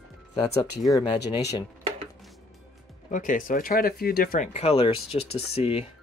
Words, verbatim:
That's up to your imagination. Okay, so I tried a few different colors just to see